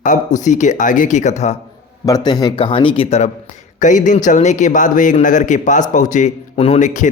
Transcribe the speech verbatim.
अब उसी के आगे की कथा बढ़ते हैं कहानी की तरफ। कई दिन चलने के बाद वे एक नगर के पास पहुँचे। उन्होंने खेत